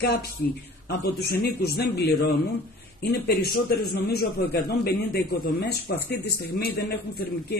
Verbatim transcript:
κάποιοι από τους ενίκους δεν πληρώνουν. Είναι περισσότερες νομίζω από εκατόν πενήντα οικοδομές που αυτή τη στιγμή δεν έχουν θερμική